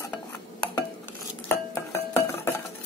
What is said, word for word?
(no speech)